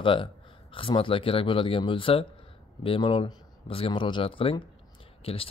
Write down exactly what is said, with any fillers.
xizmatlar kerak bo'ladigan bo'lsa, bemalol bizga murojaat qiling.